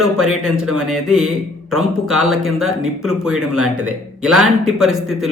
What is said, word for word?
పర్యటించడం అనేది ట్రంప్ కాళ్ళ కింద నిప్పులు పోయడం లాంటిదే. ఇలాంటి పరిస్థితుల్లో